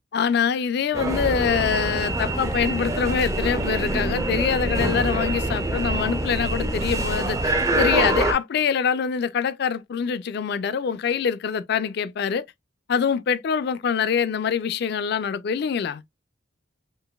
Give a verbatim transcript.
ஆனா, இதே வந்து தப்பா பயன்படுத்துறவங்க எத்தனையோ பேர் இருக்காங்க. தெரியாத கடையில தானே வாங்கி சாப்பிட்டோம். நம்ம அனுப்பலன்னா கூட தெரிய போது தெரியாது. அப்படியே இல்லனாலும் வந்து இந்த கடைக்காரர் புரிஞ்சு வச்சுக்க மாட்டாரு. உன் கையில இருக்கிறத தான்னு கேட்பாரு. அதுவும் பெட்ரோல் பங்க்ல நெறைய இந்த மாரி விஷயங்கள்லாம் நடக்கும் இல்லைங்களா?